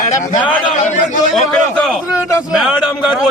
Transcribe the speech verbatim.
madam గారు